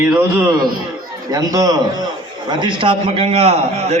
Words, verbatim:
ఈరోజు ఎంతో ప్రతిష్టాత్మకంగా